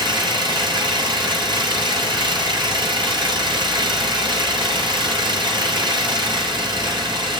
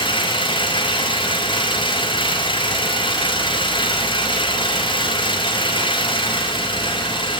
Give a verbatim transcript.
(no speech)